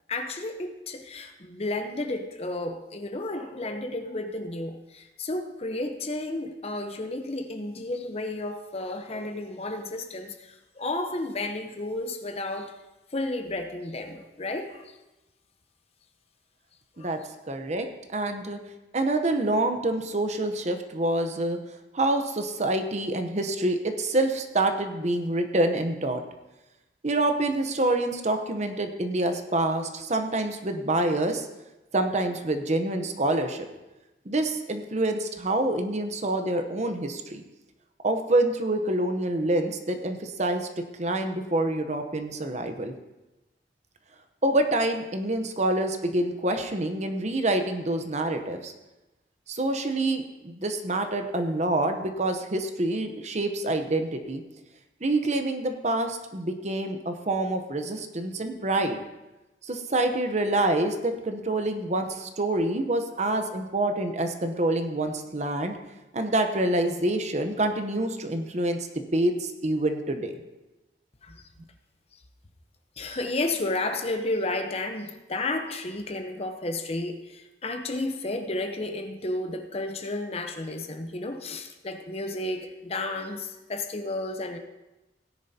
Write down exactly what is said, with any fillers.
Actually it blended it uh, you know it blended it with the new, so creating a uniquely Indian way of uh, handling modern systems, often bending rules without fully breaking them, right? That's correct. And uh, another long term social shift was uh, how society and history itself started being written and taught. European historians documented India's past, sometimes with bias, sometimes with genuine scholarship. This influenced how Indians saw their own history, often through a colonial lens that emphasized decline before Europeans' arrival. Over time, Indian scholars began questioning and rewriting those narratives. Socially, this mattered a lot because history shapes identity. Reclaiming the past became a form of resistance and pride. Society realized that controlling one's story was as important as controlling one's land, and that realization continues to influence debates even today. Yes, you're absolutely right, and that reclaiming of history actually fed directly into the cultural nationalism, you know, like music, dance, festivals, and